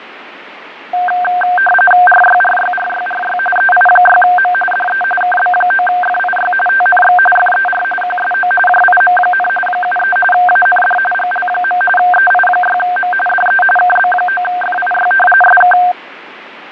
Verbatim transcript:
(no speech)